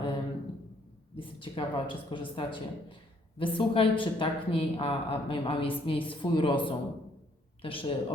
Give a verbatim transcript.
Jestem ciekawa, czy skorzystacie. Wysłuchaj, przytaknij, a, a, a miej swój rozum. Też